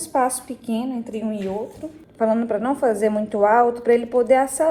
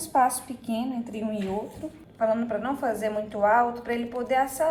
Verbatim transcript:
Espaço pequeno entre um e outro, falando para não fazer muito alto, para ele poder assar.